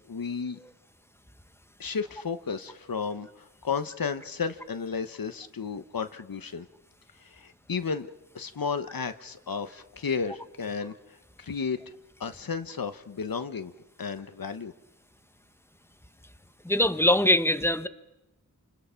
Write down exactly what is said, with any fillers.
We shift focus from constant self analysis to contribution. Even small acts of care can create a sense of belonging and value. You know, belonging is another